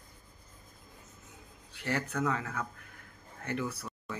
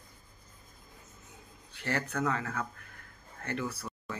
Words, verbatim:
เช็ดซะหน่อยนะครับให้ดูสวย